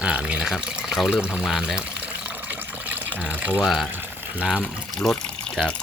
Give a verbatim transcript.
อ่านี่นะครับเขาเริ่มทำงานแล้วอ่าเพราะว่าน้ำลดจาก